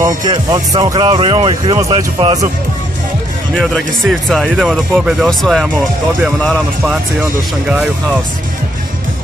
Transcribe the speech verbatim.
Momke, momci samo hrabro imamo i idemo sljedeću fazu. Mi od Dragisivca idemo do pobjede, osvajamo, dobijemo naravno Špance i onda u Šangaju haos.